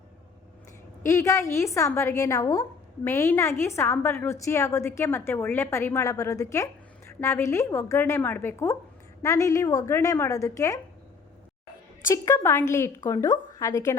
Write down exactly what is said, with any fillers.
ಈಗ ಈ ಸಾಂಬಾರಿಗೆ ನಾವು ಮೇಯ್ನಾಗಿ ಸಾಂಬಾರು ರುಚಿಯಾಗೋದಕ್ಕೆ ಮತ್ತು ಒಳ್ಳೆ ಪರಿಮಳ ಬರೋದಕ್ಕೆ ನಾವಿಲ್ಲಿ ಒಗ್ಗರಣೆ ಮಾಡಬೇಕು. ನಾನಿಲ್ಲಿ ಒಗ್ಗರಣೆ ಮಾಡೋದಕ್ಕೆ ಚಿಕ್ಕ ಬಾಣಲಿ ಇಟ್ಕೊಂಡು ಅದಕ್ಕೆ